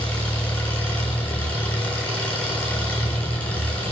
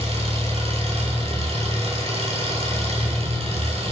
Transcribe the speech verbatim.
(no speech)